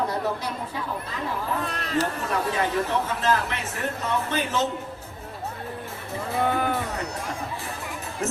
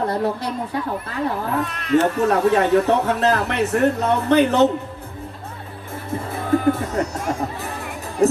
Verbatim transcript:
แล้วลงในมุกซะเขาป้าเหรอเดี๋ยวผู้หลักผู้ใหญ่อยู่โต๊ะข้างหน้าไม่ซื้อเราไม่ลง